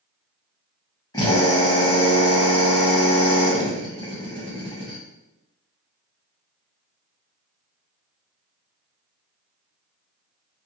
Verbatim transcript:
(no speech)